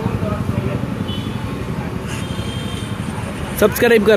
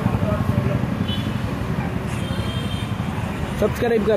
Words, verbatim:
Subscribe कर।